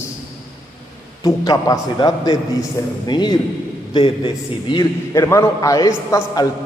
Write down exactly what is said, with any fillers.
tu capacidad de discernir, de decidir. Hermano, a estas alturas